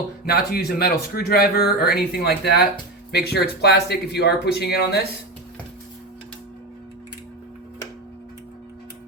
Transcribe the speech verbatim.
not to use a metal screwdriver or anything like that. Make sure it's plastic if you are pushing it on this.